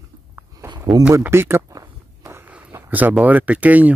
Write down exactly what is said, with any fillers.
Un buen pickup. El Salvador es pequeño.